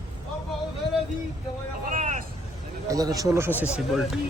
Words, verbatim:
ষোলোশো CC bolt.